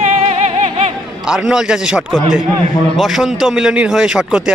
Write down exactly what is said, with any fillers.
Arnold যাচ্ছে shot করতে, বসন্ত মিলনীর হয়ে শট করতে